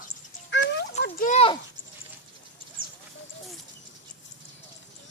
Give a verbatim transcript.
Angin gede.